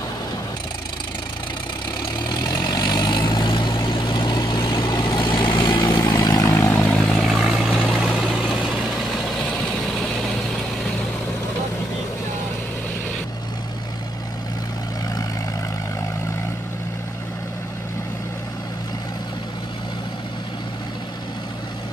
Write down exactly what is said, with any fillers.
(no speech)